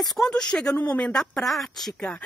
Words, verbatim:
Mas quando chega no momento da prática,